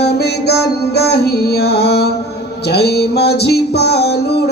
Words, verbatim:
আমি গান গাহিয়া যাই মাঝি পালুর